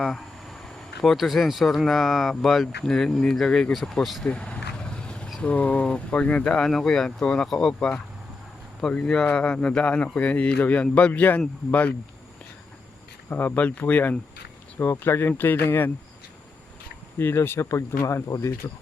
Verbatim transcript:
uh, photo sensor na bulb nilagay ko sa poste. So pag nadaanan ko yan, ito naka-off ah. Pag uh, nadaanan ko yan, ilaw yan. Bulb yan, bulb. Uh, bulb po yan. So plug and play lang yan. Ilaw siya pag dumaan ako dito.